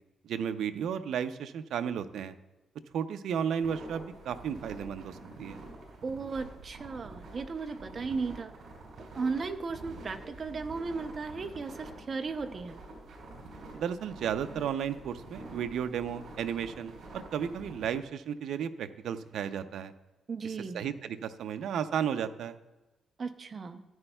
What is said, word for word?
जिनमें वीडियो और live session शामिल होते हैं। तो छोटी सी ऑनलाइन वर्कशॉप भी काफ़ी फायदेमंद हो सकती है। ओह अच्छा, ये तो मुझे पता ही नहीं था। तो ऑनलाइन कोर्स में प्रैक्टिकल डेमो भी मिलता है या सिर्फ थ्योरी होती है? दरअसल ज़्यादातर ऑनलाइन कोर्स में वीडियो डेमो, एनिमेशन और कभी-कभी लाइव सेशन के जरिए प्रैक्टिकल सिखाया जाता है। जी। इससे सही तरीका समझना आसान हो जाता है। अच्छा।